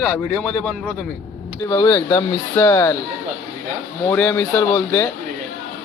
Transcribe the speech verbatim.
video मध्ये बनवलो तुम्ही बघू एकदा मिसल मोर्या मिसल बोलते